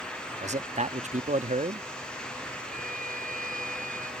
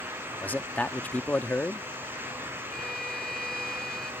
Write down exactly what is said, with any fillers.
Was it that which people had heard?